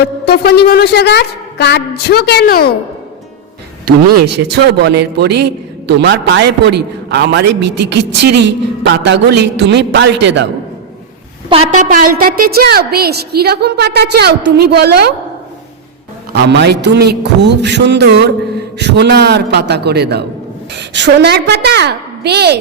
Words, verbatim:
ছোট্ট ফণী মনসা গাছ, কাঁদছো কেন? তুমি এসেছো বনের পরি, তোমার পায়ে পড়ি, আমার এই বিতিকিচ্ছিরি পাতাগুলি তুমি পাল্টে দাও। পাতা পাল্টাতে চাও? বেশ, কিরকম পাতা চাও তুমি বলো। আমায় তুমি খুব সুন্দর সোনার পাতা করে দাও। সোনার পাতা? বেশ।